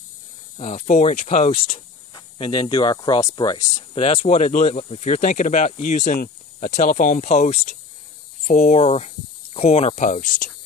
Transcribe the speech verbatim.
uh, four inch post and then do our cross brace. But that's what it, if you're thinking about using a telephone post for corner post,